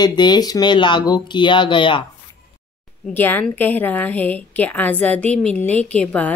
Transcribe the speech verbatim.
देश में लागू किया गया। ज्ञान कह रहा है कि आज़ादी मिलने के बाद